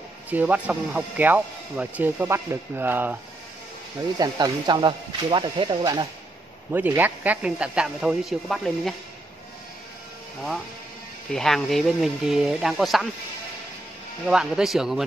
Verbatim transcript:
Chưa bắt xong hộc kéo và chưa có bắt được uh, mấy dàn tầng bên trong đâu, chưa bắt được hết đâu các bạn ơi. Mới chỉ gác gác lên tạm tạm vậy thôi chứ chưa có bắt lên nhé. Đó. Thì hàng thì bên mình thì đang có sẵn. Các bạn có tới xưởng của mình